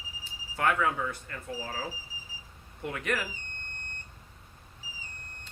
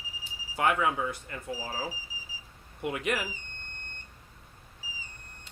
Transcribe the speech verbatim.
five round burst and full auto. Hold again.